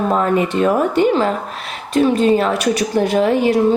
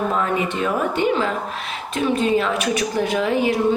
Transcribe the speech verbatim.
armağan ediyor, değil mi? Tüm dünya çocukları yirmi